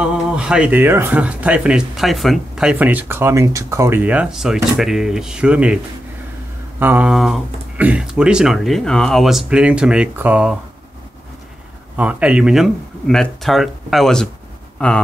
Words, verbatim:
Uh, hi there. Typhoon is typhoon. Typhoon is coming to Korea, so it's very humid. Uh, originally, uh, I was planning to make uh, uh, aluminum metal. I was